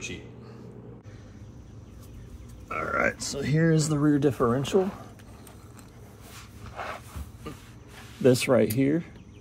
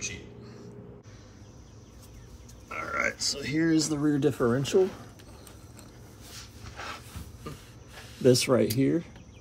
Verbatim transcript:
cheap. All right, so here's the rear differential. This right here